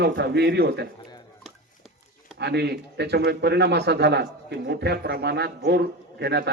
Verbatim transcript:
होता, विहिरी होत्या आणि त्याच्यामुळे परिणाम असा झाला की मोठ्या प्रमाणात बोर घेण्यात